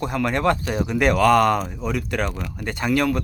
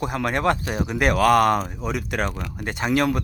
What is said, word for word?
한번 해봤어요. 근데 와 어렵더라고요. 근데 작년부터